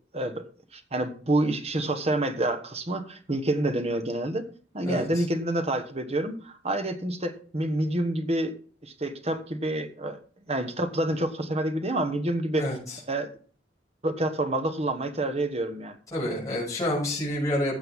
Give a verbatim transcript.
e, yani bu iş- işin sosyal medya kısmı LinkedIn'de dönüyor genelde. Ben genelde Evet. LinkedIn'den de takip ediyorum. Ayrıca işte Mi- Medium gibi, işte kitap gibi, e, yani kitap zaten çok sosyal medya gibi değil ama Medium gibi Evet. e, platformlarda kullanmayı tercih ediyorum yani. Tabii. Evet. Şu an bir C V'yi bir araya